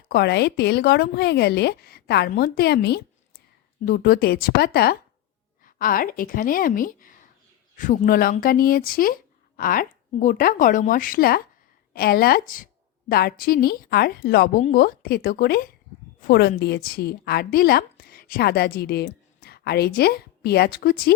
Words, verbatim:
কড়াইয়ে তেল গরম হয়ে গেলে তার মধ্যে আমি দুটো তেজপাতা আর এখানে আমি শুকনো লঙ্কা নিয়েছি আর গোটা গরম মশলা, এলাচ, দারচিনি আর লবঙ্গ থেতো করে ফোড়ন দিয়েছি আর দিলাম সাদা জিরে আর এই যে পেঁয়াজ কুচি